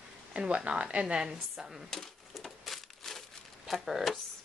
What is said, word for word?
and whatnot, and then some peppers.